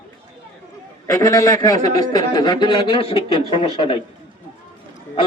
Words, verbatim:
এখানে লেখা আছে বিস্তারিত, যাদের লাগলেও শিখেন, সমস্যা নাই।